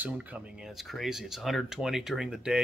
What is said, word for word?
soon coming in. It's crazy. It's one hundred twenty during the day.